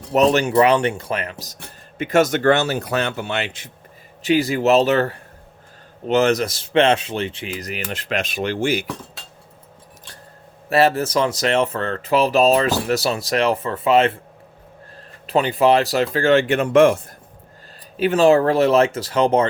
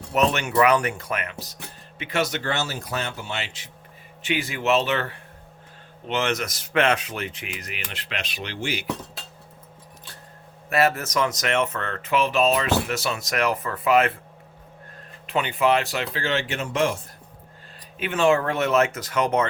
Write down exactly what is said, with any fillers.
welding grounding clamps. Because the grounding clamp of my ch cheesy welder was especially cheesy and especially weak. They had this on sale for twelve dollars and this on sale for five twenty-five, so I figured I'd get them both. Even though I really like this Hobart